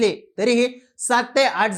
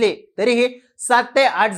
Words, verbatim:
तरीही सात ते आठ